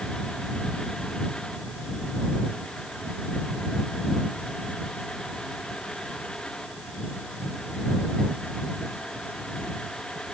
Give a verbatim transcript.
(no speech)